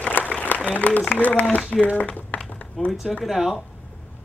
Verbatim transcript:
And it was here last year when we took it out.